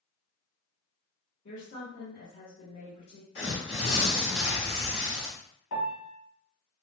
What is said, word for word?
Here's something that has been made particularly